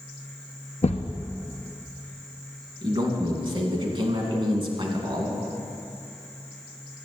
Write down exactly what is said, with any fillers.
You don't mean to say that you came after me in spite of all?